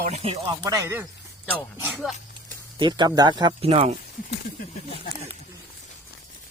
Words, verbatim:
นี่ออกมาได้เด้อเจ้าติดกับดักครับพี่น้อง